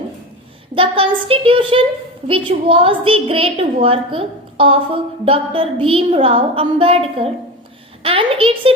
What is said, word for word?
The Constitution, which was the great work of Doctor Bhim Rao Ambedkar, and its